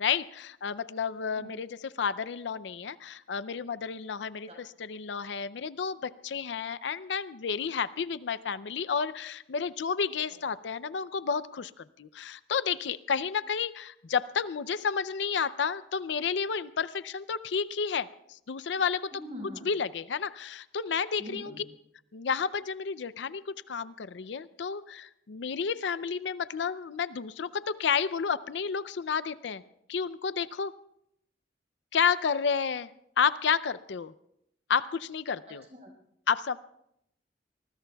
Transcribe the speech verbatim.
Right. अ, मतलब अ, मेरे जैसे फादर इन लॉ नहीं है, अ, मेरी मदर इन लॉ है, मेरी अच्छा। सिस्टर इन लॉ है, मेरे दो बच्चे हैं, and I am very happy with my family. और मेरे जो भी गेस्ट आते हैं ना, मैं उनको बहुत खुश करती हूँ। तो देखिए, कहीं ना कहीं जब तक मुझे समझ नहीं आता, तो मेरे लिए वो इम्परफेक्शन तो ठीक ही है, दूसरे वाले को तो हुँ, हुँ, कुछ भी हुँ। लगे, है ना। तो मैं देख रही हूँ बिल्कुल, कि बिल्कुल। यहाँ पर जब मेरी जेठानी कुछ काम कर रही है, तो मेरी ही फैमिली में, मतलब मैं दूसरों का तो क्या ही बोलूं, अपने ही लोग सुना देते हैं कि उनको देखो क्या कर रहे हैं, आप क्या करते हो? आप कुछ नहीं करते हो। अच्छा। आप सब